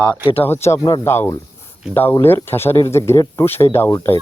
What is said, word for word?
আর এটা হচ্ছে আপনার ডাউল, ডাউলের খেসারির যে গ্রেড টু সেই ডাউলটাই।